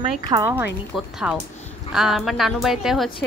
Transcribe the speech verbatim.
আমার খাওয়া হয়নি কোথাও। আমার নানু বাড়িতে হচ্ছে